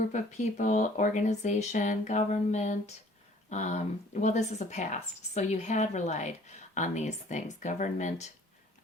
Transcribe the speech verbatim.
group of people, organization, government. Um, well, this is a past, so you had relied on these things. Government,